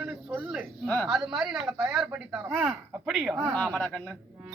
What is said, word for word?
சொல்லு, அது மாதிரி நாங்க தயார் பண்ணி தரோம். அப்படியா? ஆமாடா கண்ணு.